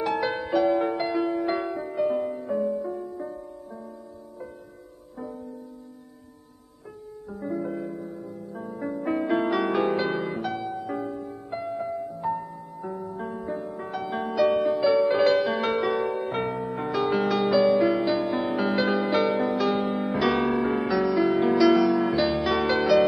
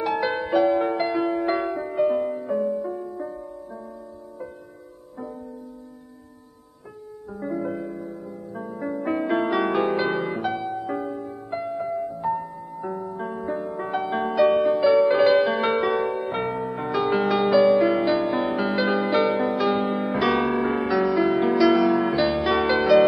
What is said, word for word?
(no speech)